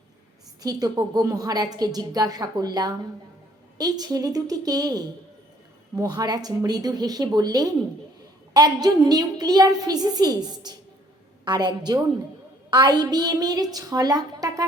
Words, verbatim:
স্থিতপ্রজ্ঞ মহারাজকে জিজ্ঞাসা করলাম, এই ছেলে দুটি কে? মহারাজ মৃদু হেসে বললেন, একজন নিউক্লিয়ার ফিজিসিস্ট আর একজন আইবিএম এর ছ লাখ টাকা